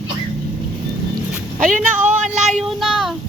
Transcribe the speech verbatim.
Ayun na, oh, ang layo na.